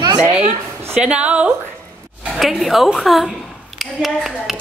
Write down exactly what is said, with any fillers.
Nee, Senna ook. Kijk die ogen. Heb jij gelijk?